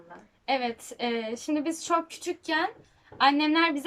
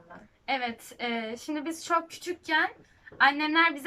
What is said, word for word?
Evet, e, şimdi biz çok küçükken annemler bize